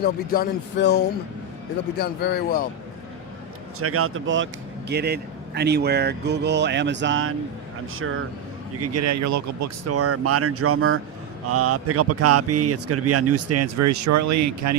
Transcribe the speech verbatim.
It'll be done in film. It'll be done very well. Check out the book. Get it anywhere. Google, Amazon. I'm sure you can get it at your local bookstore. Modern Drummer. Uh, pick up a copy. It's going to be on newsstands very shortly. And Kenny